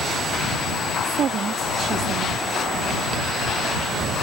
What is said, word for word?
Seven, she said.